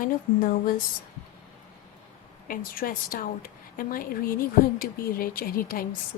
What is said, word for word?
kind of nervous and stressed out. Am I really going to be rich anytime soon?